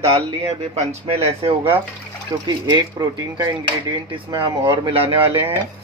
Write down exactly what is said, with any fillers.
डाल लिए। अब ये पंचमेल ऐसे होगा क्योंकि एक प्रोटीन का इंग्रेडिएंट इसमें हम और मिलाने वाले हैं।